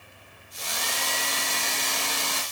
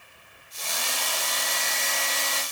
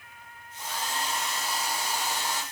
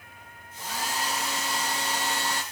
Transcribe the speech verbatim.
(no speech)